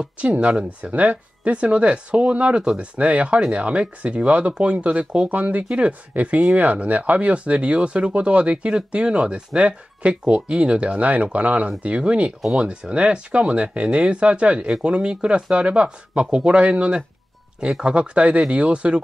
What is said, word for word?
こっちになるんですよね。ですので、そうなるとですね、やはりね、アメックス リワードポイントで交換できるフィンウェアのね、アビオスで利用することができるっていうのはですね、結構いいのではないのかななんていうふうに思うんですよね。しかもね、燃油サーチャージエコノミークラスであれば、まあ、ここら辺のね、価格帯で利用する